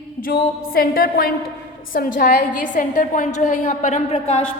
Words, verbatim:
जो centre point समझाया, ये सेंटर पॉइंट जो है यहाँ परम प्रकाश